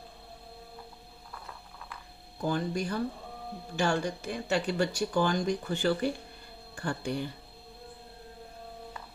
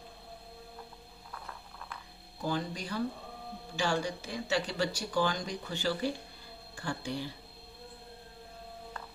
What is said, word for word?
Corn भी हम डाल देते हैं ताकि बच्चे कॉर्न भी खुश होके खाते हैं।